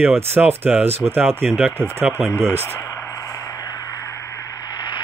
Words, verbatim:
itself does without the inductive coupling boost.